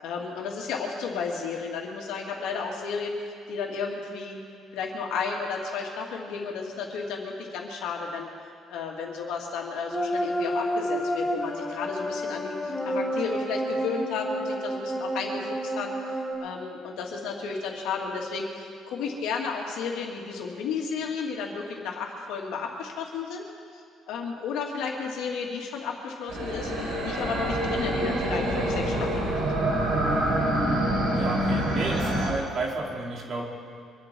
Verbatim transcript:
Ähm, und das ist ja oft so bei Serien. Also, ich muss sagen, ich habe leider auch Serien, die dann irgendwie vielleicht nur ein oder zwei Staffeln gingen und das ist natürlich dann wirklich ganz schade, wenn äh, wenn so was dann, äh, so schnell irgendwie auch abgesetzt wird, wo man sich grade so 'n bisschen an die Charaktere vielleicht gewöhnt hat und sich da so 'n bisschen auch reingefuchst hat. Ähm, und das ist natürlich dann schade und deswegen gucke ich gerne auch Serien, die wie so Miniserien, die dann wirklich nach acht Folgen mal abgeschlossen sind. Ähm, oder vielleicht 'ne Serie, die schon abgeschlossen ist, die ich aber noch nicht kenne, die dann vielleicht fünf, sechs Staffeln hat. Ja, okay. Ne, ist total greifbar und ich glaube